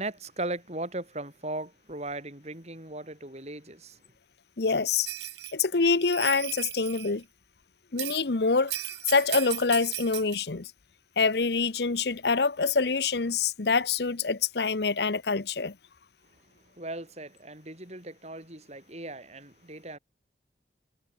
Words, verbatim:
Nets collect water from fog, providing drinking water to villages. Yes, it's a creative and sustainable. We need more such a localized innovations. Every region should adopt a solutions that suits its climate and culture. Well said. And digital technologies like A I and data